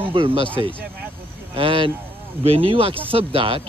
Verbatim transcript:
humble message. And when you accept that,